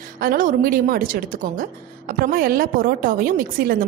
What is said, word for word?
அதனால் ஒரு மீடியமாக அடித்து எடுத்துக்கோங்க. அப்புறமா எல்லா பரோட்டாவையும் மிக்சியில் இந்த